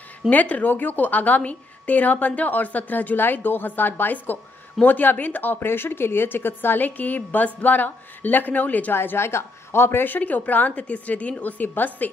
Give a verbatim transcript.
नेत्र रोगियों को आगामी तेरह, पंद्रह और सत्रह जुलाई दो हजार बाईस को मोतियाबिंद ऑपरेशन के लिए चिकित्सालय की बस द्वारा लखनऊ ले जाया जाएगा। ऑपरेशन के उपरांत तीसरे दिन उसी बस से